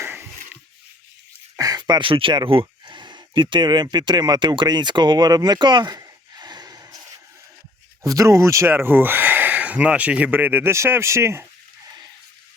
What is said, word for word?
в першу чергу підтримати українського виробника, в другу чергу наші гібриди дешевші,